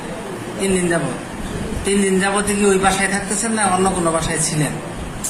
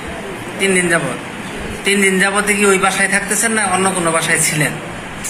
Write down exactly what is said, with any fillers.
তিন দিন যাবত তিন দিন যাবতে কি ওই বাসায় থাকতেছেন না অন্য কোনো বাসায় ছিলেন?